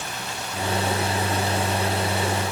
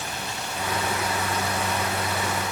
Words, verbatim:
(no speech)